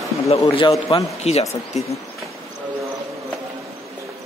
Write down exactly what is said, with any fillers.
मतलब ऊर्जा उत्पन्न की जा सकती थी।